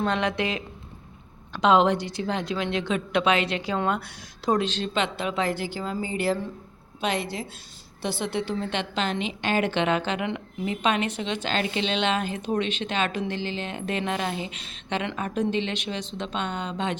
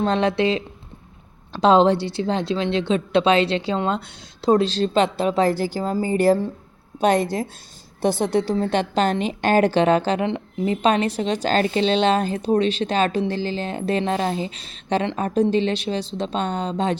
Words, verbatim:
मला ते पावभाजीची भाजी म्हणजे घट्ट पाहिजे किंवा थोडीशी पातळ पाहिजे किंवा मीडियम पाहिजे तसं ते तुम्ही त्यात पाणी ॲड करा. कारण मी पाणी सगळंच ॲड केलेलं आहे. थोडीशी ते आटून दिलेले देणार आहे कारण आटून दिल्याशिवाय सुद्धा पा भाजी